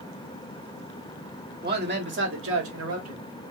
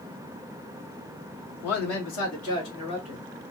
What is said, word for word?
One of the men beside the judge interrupted.